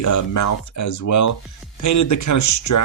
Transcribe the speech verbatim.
uh, mouth as well. Painted the kind of strap